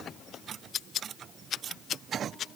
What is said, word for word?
(no speech)